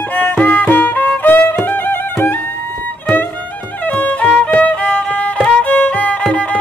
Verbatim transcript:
(no speech)